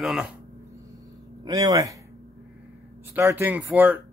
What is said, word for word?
I don't know. Anyway, starting for